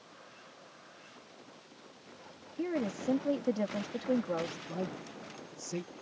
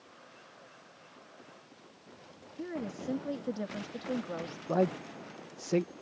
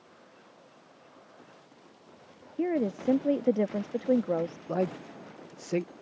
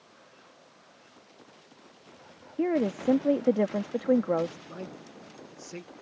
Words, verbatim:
Here it is simply the difference between gross, like, sig